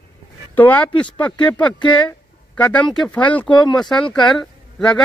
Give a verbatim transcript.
तो आप इस पक्के पक्के कदम के फल को मसल कर रगड़